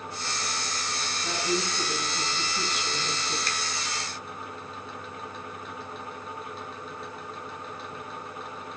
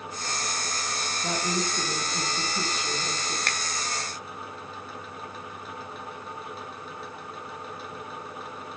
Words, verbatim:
That incident is the picture he took.